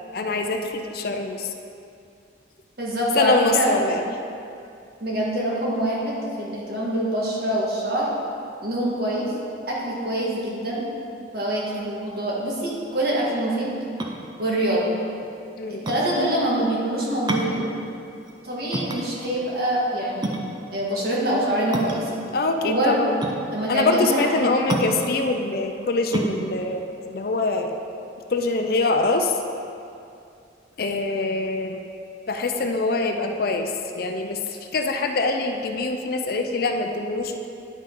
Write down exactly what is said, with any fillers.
انا عايزاك تشتغل ونص بالظبط. سنه ونص والله بجد. رقم واحد في الاهتمام بالبشرة والشعر، نوم كويس، أكل كويس جدا، فواكه وخضار، بصي كل الأكل مفيد، والرياضة. التلاتة دول لما ما بيكونوش موجودين طبيعي مش هيبقى يعني بشرتنا أو شعرنا كويسة. اه اوكي. طب أنا برضه سمعت إن أوميجا ثري والكولاجين اللي هو الكولاجين اللي هي أقراص بحس ان هو هيبقى كويس يعني، بس في كذا حد قال لي تجيبيه وفي ناس قالت لي لا ما تجيبوش.